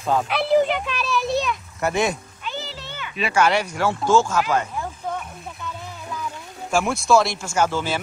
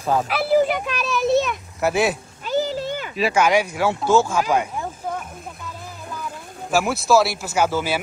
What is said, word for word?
Sabe? Ali o jacaré ali. Cadê? Aí ele aí. O jacaré, ele é um toco, rapaz. É, é o, to, o jacaré laranja. Dá muita história, hein, pescador mesmo.